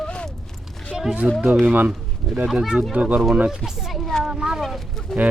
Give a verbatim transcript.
যুদ্ধ বিমান, এটা দিয়ে যুদ্ধ করবো নাকি?